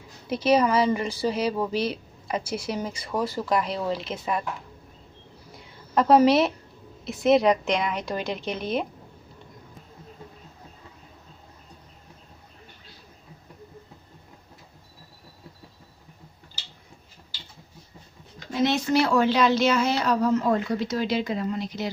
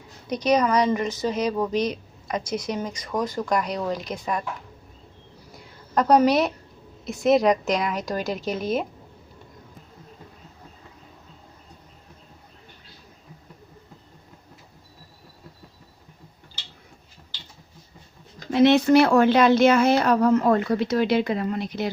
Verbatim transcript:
देखिए हमारा नूडल्स जो है वो भी अच्छे से मिक्स हो चुका है ऑयल के साथ। अब हमें इसे रख देना है थोड़ी देर के लिए। मैंने इसमें ऑयल डाल दिया है। अब हम ऑयल को भी थोड़ी देर गर्म होने के लिए